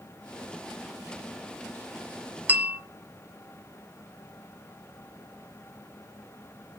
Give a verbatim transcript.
(no speech)